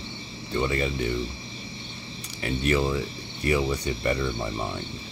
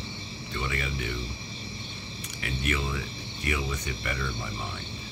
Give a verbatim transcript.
do what I gotta do, and deal it, deal with it better in my mind.